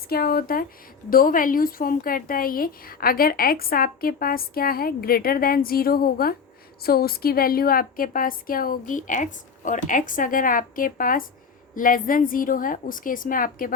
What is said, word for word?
क्या होता है, दो वैल्यूज़ फॉर्म करता है ये। अगर x आपके पास क्या है, ग्रेटर दैन ज़ीरो होगा, सो उसकी वैल्यू आपके पास क्या होगी x, और x अगर आपके पास लेस देन ज़ीरो है उस केस में आपके पास